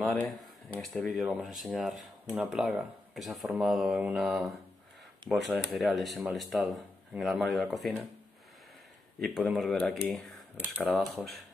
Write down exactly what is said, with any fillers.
En este vídeo vamos a enseñar una plaga que se ha formado en una bolsa de cereales en mal estado en el armario de la cocina, y podemos ver aquí los escarabajos